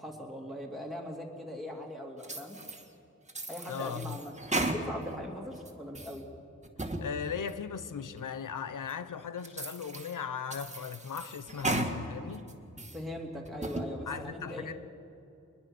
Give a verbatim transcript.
حصل والله، يبقى لها مزاج كده ايه عالي قوي بقى، فاهم؟ اي حد قديم عامه. ينفع عبد الحليم حافظ ولا مش قوي؟ آه ليا فيه بس مش يعني يعني عارف لو حد مثلا شغال له اغنيه عارفها لكن ما اعرفش اسمها، فاهمني؟ فهمتك. ايوه ايوه بس عارف انت الحاجات